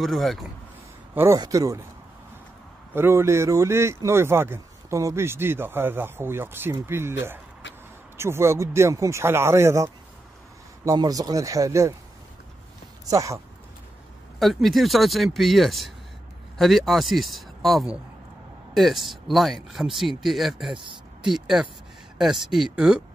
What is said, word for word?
نوريوها لكم. رحت رولي رولي رولي نوي فاغن طوموبيل جديده. هذا خويا اقسم بالله تشوفوها قدامكم شحال عريضه. اللهم رزقنا الحلال صحه. مئتين وتسعة وتسعين بياس. هذه اسيس افون اس لاين خمسين تي اف اس تي اف اس اي او